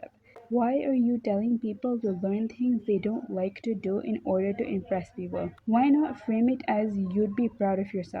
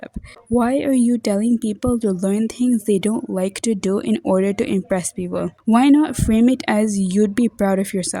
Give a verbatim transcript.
Why are you telling people to learn things they don't like to do in order to impress people? Why not frame it as you'd be proud of yourself?